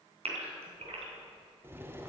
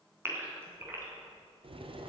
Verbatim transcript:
(no speech)